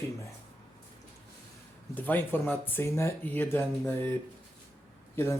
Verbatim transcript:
filmy. Dwa informacyjne i jeden, jeden